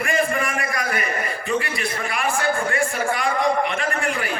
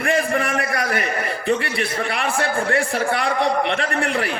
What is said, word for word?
प्रदेश बनाने का है, क्योंकि जिस प्रकार से प्रदेश सरकार को मदद मिल रही है,